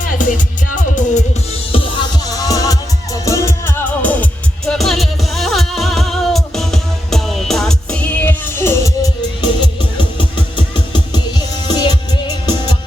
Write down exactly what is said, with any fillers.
สิทธิ์เจ้าเพื่ออาภาจะทุนเราเพื่อมาเลือกเราเราตัดเสียง